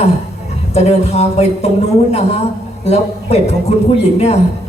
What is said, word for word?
จะเดินทางไปตรงนู้นนะฮะแล้วเป็ดของคุณผู้หญิงเนี่ย